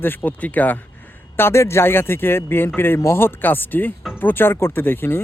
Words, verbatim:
দেশ পত্রিকা তাদের জায়গা থেকে বিএনপির এই মহৎ কাজটি প্রচার করতে দেখিনি।